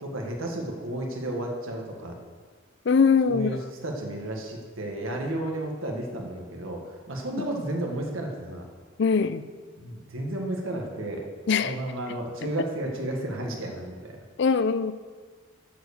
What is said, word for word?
とか、下手すると高いちで終わっちゃうとか、うーそういうん。人たちもいるらしくて、やるように思ったらできたんだろうけど、ま、そんなこと全然思いつかなくてさ。うん。うん、全然思いつかなくて、そのまんま、あの、中学生は中学生の話しかやらないみたいな。うんうん。